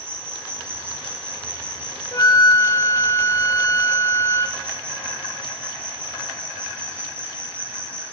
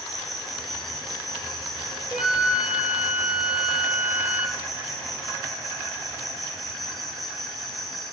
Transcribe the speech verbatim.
(no speech)